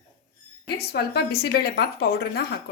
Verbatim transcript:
ಸ್ವಲ್ಪ ಬಿಸಿಬೇಳೆ ಬಾತ್ ಪೌಡ್ರನ್ನ ಹಾಕಿ